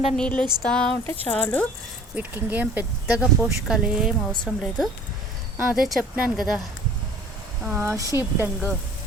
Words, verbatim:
నీళ్ళు ఇస్తూ ఉంటే చాలు, వీటికి ఇంకేం పెద్దగా పోషకాలు ఏం అవసరం లేదు. అదే చెప్పినాను కదా షీప్ డంగ్,